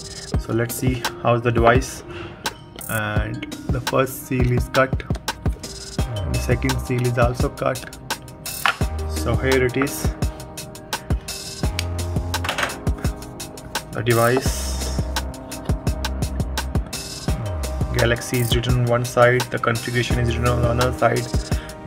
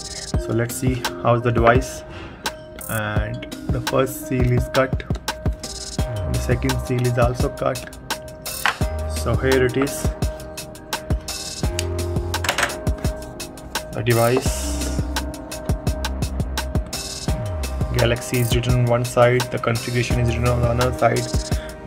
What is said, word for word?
So let's see how's the device. And the first seal is cut, the second seal is also cut. So here it is, the device. Galaxy is written on one side, the configuration is written on the other side.